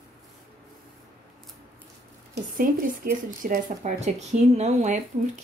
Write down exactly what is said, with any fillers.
Eu sempre esqueço de tirar essa parte aqui, não é porque